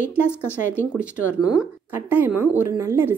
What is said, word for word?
Weight loss கஷாயத்தையும் குடிச்சிட்டு வரணும். கட்டாயமாக ஒரு நல்ல